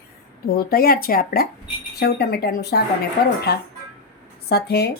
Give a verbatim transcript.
તો તૈયાર છે આપણા સેવ ટમેટાનું શાક અને પરોઠા સાથે